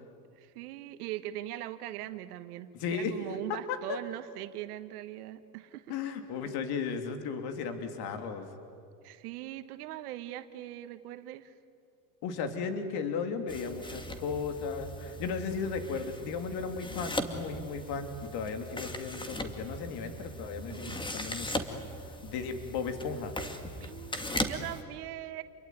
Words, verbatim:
Sí, y que tenía la boca grande también, que era Sí. como un bastón, no sé qué era en realidad. Uy, oye, esos dibujos eran bizarros. Sí, ¿tú qué más veías que recuerdes? Uy, así de Nickelodeon veía muchas cosas. Yo no sé si recuerdas. Digamos, yo era muy fan, muy, muy fan, y todavía lo sigo siendo, pues ya no a ese nivel, pero todavía me sigue gustando mucho, de Bob Esponja. Yo también.